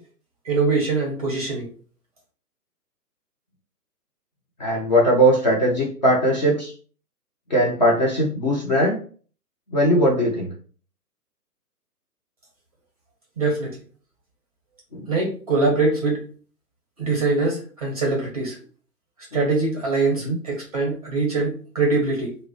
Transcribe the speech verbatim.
innovation, and positioning. And what about strategic partnerships? Can partnership boost brand value? What do you think? Definitely. Nike collaborates with designers and celebrities. Strategic alliance Mhm. expand reach and credibility.